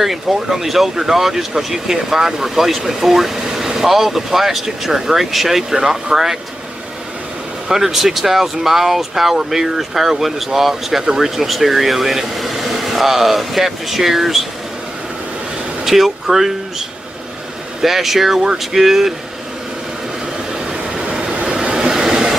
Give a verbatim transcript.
Very important on these older Dodges because you can't find a replacement for it. All the plastics are in great shape. They're not cracked. one hundred six thousand miles, power mirrors, power windows, locks, got the original stereo in it. Uh, captain's chairs, tilt, cruise, dash air works good.